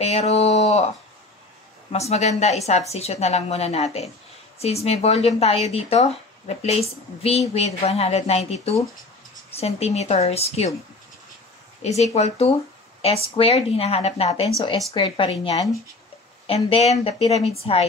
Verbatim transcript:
Pero, mas maganda i-substitute na lang muna natin. Since may volume tayo dito, replace V with one hundred ninety-two centimeters cube. Is equal to S squared, hinahanap natin. So, S squared pa rin yan. And then, the pyramid's height